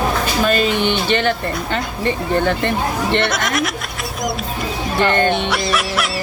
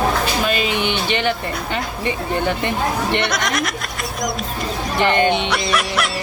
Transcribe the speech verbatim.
May gelatin. Ah, hindi, gelatin. Gel, ay, gel...